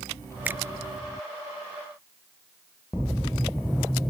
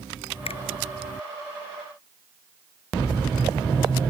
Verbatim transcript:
(no speech)